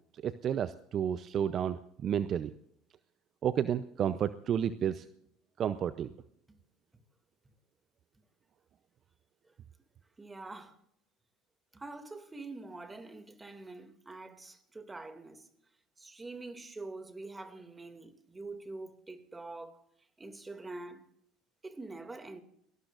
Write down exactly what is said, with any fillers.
So it tells us to slow down mentally. Okay, then comfort truly feels comforting. Yeah. I also feel modern entertainment adds to tiredness. Streaming shows, we have many YouTube, TikTok, Instagram. It never ends.